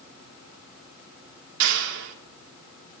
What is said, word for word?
(no speech)